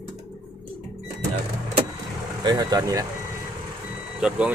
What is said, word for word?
เฮ้ยเขาจอดนี่แหละจอดกอง